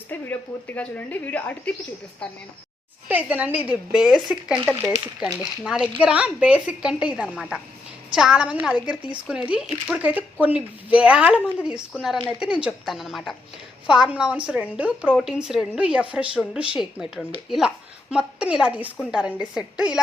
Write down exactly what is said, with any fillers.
Video పూర్తిగా చూడండి. Video అటు తిప్పి చూపిస్తాను నేను. ఫస్ట్ అయితేనండి ఇది బేసిక్ అంటే బేసిక్ అండి. నా దగ్గర బేసిక్ అంటే ఇదనమాట. చాలామంది నా దగ్గర తీసుకునేది ఇప్పటికైతే కొన్ని వేల మంది తీసుకున్నారని అయితే నేను చెప్తాను అనమాట. ఫార్ములా వన్స్ రెండు, ప్రోటీన్స్ రెండు, ఎఫ్రెష్ రెండు, షేక్ మేట్ రెండు, ఇలా మొత్తం ఇలా తీసుకుంటారండి సెట్. ఇలా